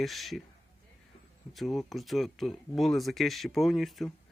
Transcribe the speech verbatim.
Кещі. Були закещі повністю.